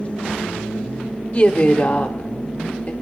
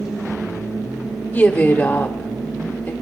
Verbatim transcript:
Give it up.